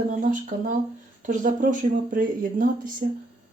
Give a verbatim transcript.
на наш канал, тож запрошуємо приєднатися